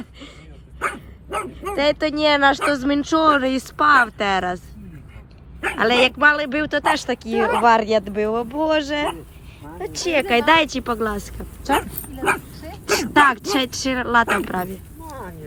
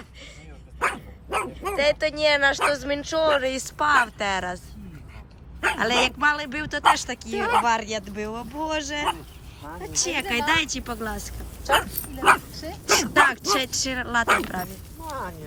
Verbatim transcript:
Це то ні, наш то зменшований спав зараз. Але як малий був, то теж такий вар'ят був. О Боже. Ну чекай, дай чи погласка. Так, чи латом праві.